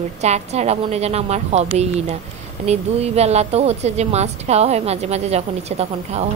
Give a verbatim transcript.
চার ছাড়া মনে যেন আমার হবেই না, মানে দুই বেলা তো হচ্ছে যে মাস্ট খাওয়া হয়, মাঝে মাঝে যখন ইচ্ছে তখন খাওয়া হয়।